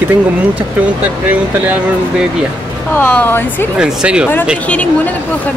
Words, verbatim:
Que tengo muchas preguntas, pregúntale algo de día. Oh, ¿en serio? ¿En serio? No te dije ninguna, te puedo dejar